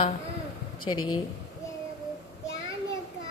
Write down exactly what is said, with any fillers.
சரி.